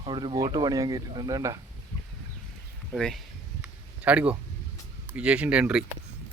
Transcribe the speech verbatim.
അവിടെ ഒരു ബോട്ട് പണിയാൻ കയറ്റിയിട്ടുണ്ട്. കണ്ടാ അതെ, ചാടിക്കോ. വിജേഷിൻ്റെ എൻട്രി.